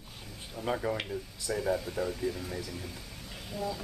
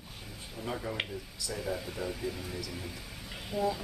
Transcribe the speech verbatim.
I'm not going to say that, but that would be an amazing hint. Well,